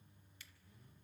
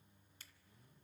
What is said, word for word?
(no speech)